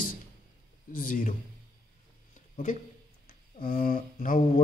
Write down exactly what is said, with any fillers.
zero. Okay, uh, now what